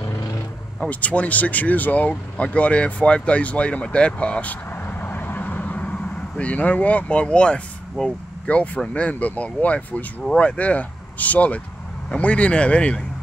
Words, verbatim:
I was twenty-six years old. I got here five days later, my dad passed. But you know what? My wife, well, girlfriend then, but my wife was right there, solid. And we didn't have anything.